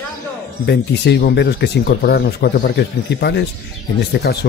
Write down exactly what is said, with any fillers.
veintiséis bomberos que se incorporaron a los cuatro parques principales, en este caso